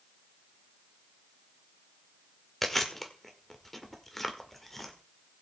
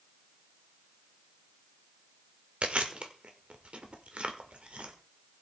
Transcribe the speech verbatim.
(no speech)